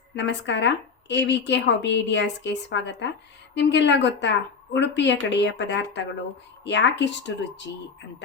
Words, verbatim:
ನಮಸ್ಕಾರ, A V K hobby ಐಡಿಯಾಸ್ಗೆ ಸ್ವಾಗತ. ನಿಮಗೆಲ್ಲ ಗೊತ್ತಾ ಉಡುಪಿಯ ಕಡೆಯ ಪದಾರ್ಥಗಳು ಯಾಕಿಷ್ಟು ರುಚಿ ಅಂತ?